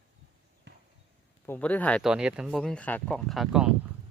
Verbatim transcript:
ผมไม่ได้ถ่ายตอนเฮ็ดนั้นบ่มีขากล้องขากล้อง